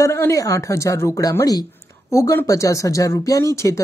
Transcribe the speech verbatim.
અને આઠ હજાર રોકડા મળી ઓગણપચાસ હજાર રૂપિયાની છેતર